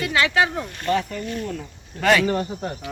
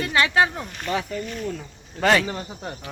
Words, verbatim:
naik tarno. Bahasa ini mana? Baik.